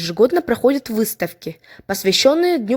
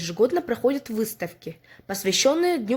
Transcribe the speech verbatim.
Ежегодно проходят выставки, посвященные Дню